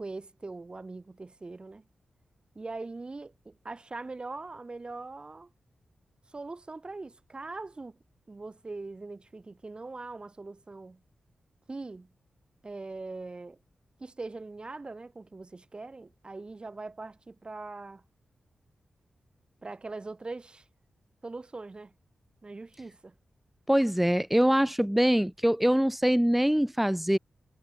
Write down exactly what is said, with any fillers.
com esse teu amigo terceiro, né? E aí achar a melhor, a melhor solução para isso. Caso vocês identifiquem que não há uma solução que, é, que esteja alinhada, né, com o que vocês querem, aí já vai partir para para aquelas outras soluções, né? Na justiça. Pois é, eu acho bem que eu, eu não sei nem fazer